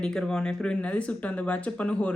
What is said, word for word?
Ready ਕਰਵਾਉਣੇ। ਫਿਰ ਇਹਨਾਂ ਦੇ ਸੂਟਾਂ ਦੇ ਬਾਅਦ 'ਚ ਆਪਾਂ ਨੂੰ ਹੋਰ